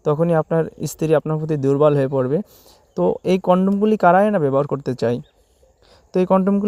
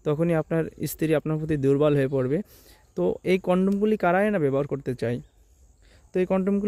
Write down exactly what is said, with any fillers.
তখনই আপনার স্ত্রী আপনার প্রতি দুর্বল হয়ে পড়বে। তো এই কন্ডোমগুলি কারাই না ব্যবহার করতে চায়? তো এই কন্ডোমগুলি